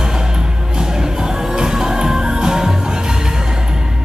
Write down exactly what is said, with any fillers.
(no speech)